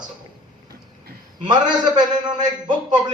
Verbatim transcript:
सकूं। मरने से पहले इन्होंने एक बुक पब्लिश